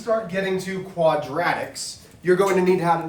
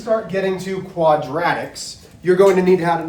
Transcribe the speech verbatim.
Start getting to quadratics, you're going to need how to